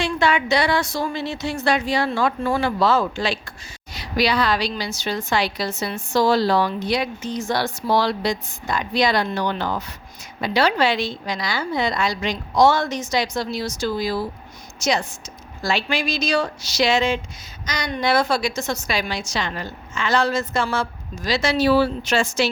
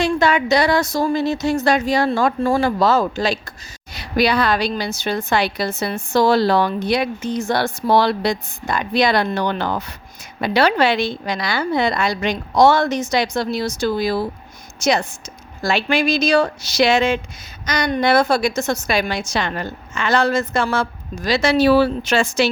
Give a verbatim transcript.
think that there are so many things that we are not known about, like we are having menstrual cycles since so long, yet these are small bits that we are unknown of. But don't worry, when I am here, I'll bring all these types of news to you. Just like my video, share it, and never forget to subscribe my channel. I'll always come up with a new interesting